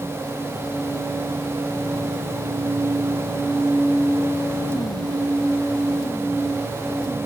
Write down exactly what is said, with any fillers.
(no speech)